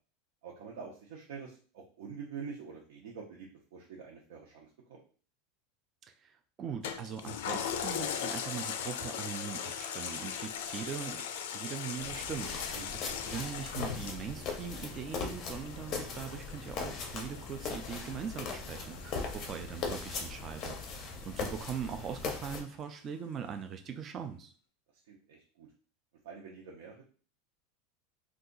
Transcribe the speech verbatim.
Aber kann man da auch sicherstellen, dass auch ungewöhnliche oder weniger beliebte Vorschläge eine faire Chance bekommen? Gut, also am besten lässt man einfach mal die Gruppe anonym abstimmen und gibt jede, jede ihre Stimme. Es gewinnen nicht nur die Mainstream-Ideen, sondern dadurch könnt ihr auch jede kurze Idee gemeinsam besprechen, bevor ihr dann wirklich entscheidet. Und so bekommen auch ausgefallene Vorschläge mal eine richtige Chance. Das klingt echt gut. Und vor allem, wenn jeder mehr